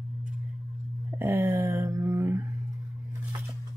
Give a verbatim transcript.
Um,